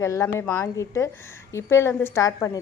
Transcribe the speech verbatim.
எல்லாமே வாங்கிட்டு இப்போலேருந்து ஸ்டார்ட் பண்ணி